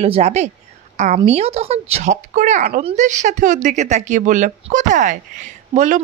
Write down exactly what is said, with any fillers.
যাবে? আমিও তখন ঝপ করে আনন্দের সাথে ওর দিকে তাকিয়ে বললাম, কোথায়? বললো,